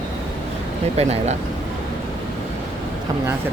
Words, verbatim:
ไม่ไปไหนละทำงานเสร็จ